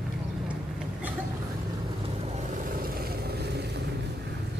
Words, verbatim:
(no speech)